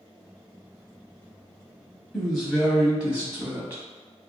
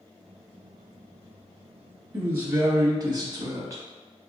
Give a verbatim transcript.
He was very distraught.